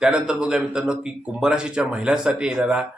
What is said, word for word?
त्यानंतर बघूया मित्रांनो की कुंभ राशीच्या महिलांसाठी येणारा